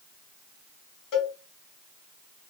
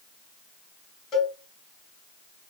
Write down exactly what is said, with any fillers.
(no speech)